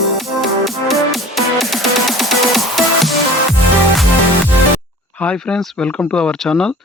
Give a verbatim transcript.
Hi friends, welcome to our channel.